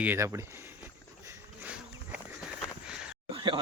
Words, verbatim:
આપણી